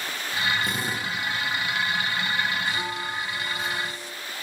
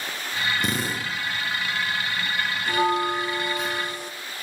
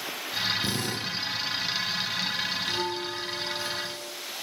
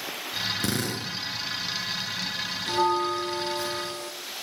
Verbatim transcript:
(no speech)